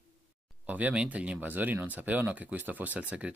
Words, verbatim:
Ovviamente gli invasori non sapevano che questo fosse il segreto